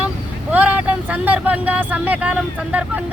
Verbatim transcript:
పోరాటం సందర్భంగా సమ్మెకాలం సందర్భంగా